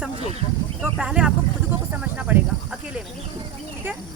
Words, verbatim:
समझे तो पहले आपको खुद को समझना पड़ेगा अकेले में, ठीक है।